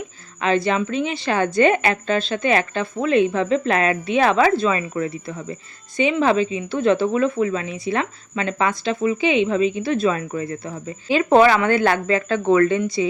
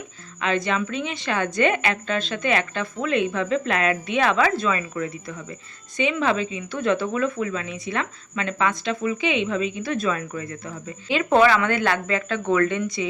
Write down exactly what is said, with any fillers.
আর জাম্পরিংয়ের সাহায্যে একটার সাথে একটা ফুল এইভাবে প্লায়ার দিয়ে আবার জয়েন করে দিতে হবে। সেমভাবে কিন্তু যতগুলো ফুল বানিয়েছিলাম মানে পাঁচটা ফুলকে এইভাবেই কিন্তু জয়েন করে যেতে হবে। এরপর আমাদের লাগবে একটা গোল্ডেন চেন।